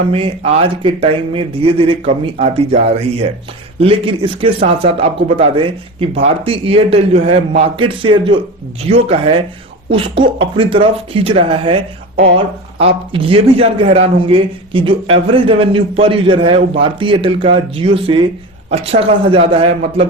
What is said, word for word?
में आज के टाइम में धीरे धीरे कमी आती जा रही है। लेकिन इसके साथ साथ आपको बता दें कि भारतीय एयरटेल जो है मार्केट शेयर जो जियो का है उसको अपनी तरफ खींच रहा है। और आप ये भी जानकर हैरान होंगे कि जो एवरेज रेवेन्यू पर यूजर है वो भारतीय एयरटेल का जियो से अच्छा खासा ज्यादा है। मतलब